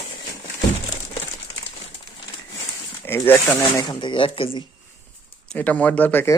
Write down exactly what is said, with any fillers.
এই যে একটা নেন এখান থেকে এক কেজি, এটা ময়দার প্যাকেট।